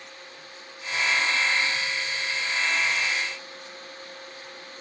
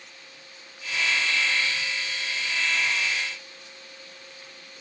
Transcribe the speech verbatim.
(no speech)